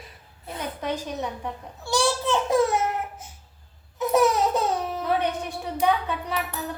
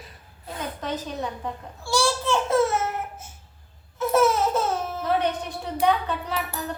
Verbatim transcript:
पैसे ಇಲ್ಲ ಅಂತ ನೋಡಿ ಎಷ್ಟೆಷ್ಟು ಉದ್ದ ಕಟ್ ಮಾಡ್ತಂದ್ರೆ